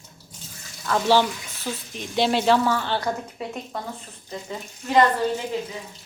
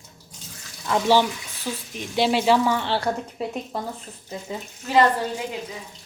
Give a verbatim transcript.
Ablam sus demedi ama arkadaki petek bana sus dedi. Biraz öyle dedi.